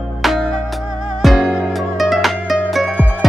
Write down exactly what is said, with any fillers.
(no speech)